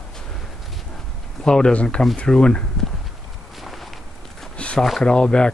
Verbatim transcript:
plow doesn't come through and sock it all back